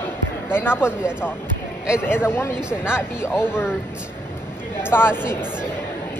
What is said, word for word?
They're not supposed to be that tall. As, as a woman, you should not be over five six.